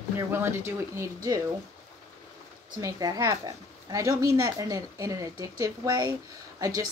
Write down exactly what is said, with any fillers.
and you're willing to do what you need to do to make that happen. And I don't mean that in an, in an addictive way. I just